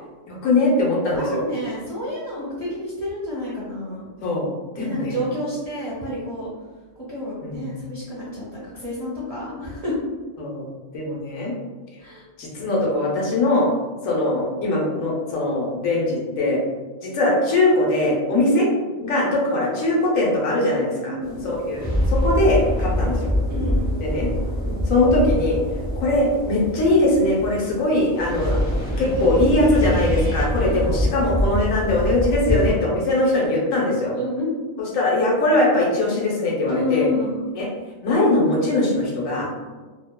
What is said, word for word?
よくねって思ったんですよ。多分ね、そういうのを目的にしてるんじゃないかな。そう。でで、なんか上もね、京して、やっぱりこう、故郷うん、ね、寂しくなっちゃった学生さんとか。そう。でもね、実のとこ私の、その、今の、その、レンジって、実は中古で、お店が、どっかほら、中古店とかあるじゃないですか。うん。そういう、そこで買ったんですよ。うん。でね、その時に、これめっちゃいいですね。これすごい、あの、結構いいやつじゃないですか。これでもしかもこの値段でお値打ちですよねってお店の人に言ったんですよ。うん。そしたら、いや、これはやっぱ一押しですねって言われて、うん。ね、前の持ち主の人が、